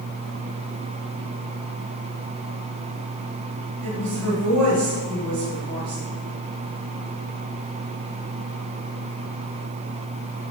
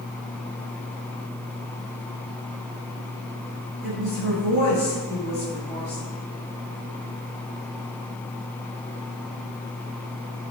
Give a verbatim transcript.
It was her voice he was rehearsing.